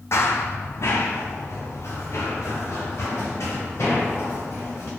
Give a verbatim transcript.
(no speech)